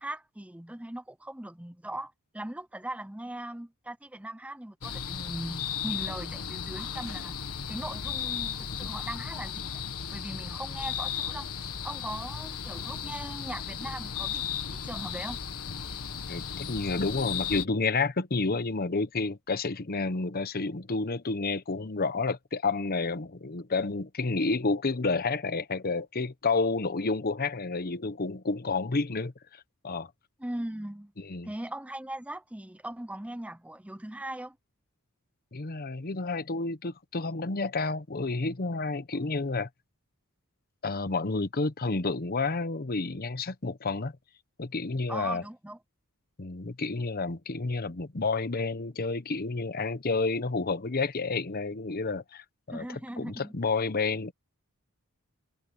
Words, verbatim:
hát thì tôi thấy nó cũng không được rõ. Lắm lúc thật ra là nghe ca sĩ Việt Nam hát nhưng mà tôi lại phải nhìn, nhìn lời tại phía dưới xem là cái nội dung thực sự họ đang hát là gì. Bởi vì mình không nghe rõ chữ đâu. Ông có kiểu lúc nghe nhạc Việt Nam có bị trường hợp đấy không? Tất nhiên là đúng rồi, mặc dù tôi nghe rap rất nhiều á, nhưng mà đôi khi ca sĩ Việt Nam người ta sử dụng tôi nói tôi nghe cũng không rõ là cái âm này, người ta cái nghĩa của cái lời hát này hay là cái câu nội dung của hát này là gì tôi cũng cũng còn không biết nữa. Ờ. Ừ. Ừ. Thế ông hay nghe rap thì ông có nghe nhạc của Hiếu thứ hai không? Hiếu thứ hai, Hiếu thứ hai tôi tôi tôi không đánh giá cao, bởi vì Hiếu thứ hai kiểu như là ờ, mọi người cứ thần tượng quá vì nhan sắc một phần á, nó kiểu như Ờ là đúng đúng. ừ, nó kiểu như là kiểu như là một boy band chơi kiểu như ăn chơi nó phù hợp với giới trẻ hiện nay, có nghĩa là ờ, thích cũng thích boy band